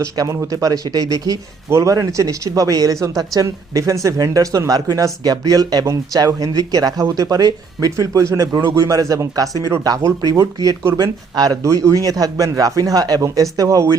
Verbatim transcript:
কেমন হতে পারে সেটাই দেখি। গোলবারের নিচে নিশ্চিতভাবে এলিসন থাকছেন, ডিফেন্সে হেন্ডারসন, মার্কুইনাস, গ্যাব্রিয়েল এবং চায়ো হেনরিককে রাখা হতে পারে। মিডফিল্ড পজিশনে ব্রুনো গুইমারেজ এবং কাসেমিরো ডাবল পিভট ক্রিয়েট করবেন, আর দুই উইংয়ে থাকবেন রাফিনহা এবং এস্তেভা উইল